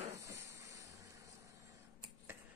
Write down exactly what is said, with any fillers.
(no speech)